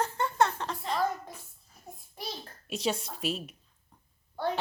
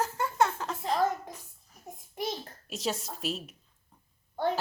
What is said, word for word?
It's, all, it's, it's pig. It's just pig.